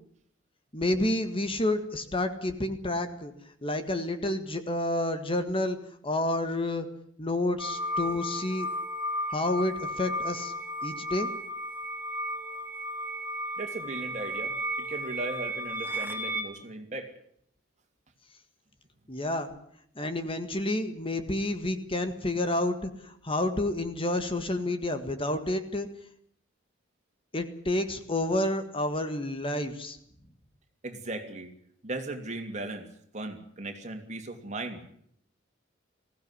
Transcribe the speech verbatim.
Maybe we should start keeping track like a little j- uh, journal or uh, notes to see how it affect us each day. That's a brilliant idea. It can really help in understanding the emotional impact. Yeah, and eventually maybe we can figure out how to enjoy social media without it it takes over our lives. Exactly. That's a dream balance, fun, connection, and peace of mind.